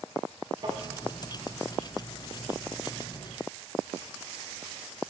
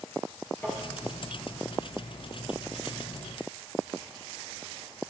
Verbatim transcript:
(no speech)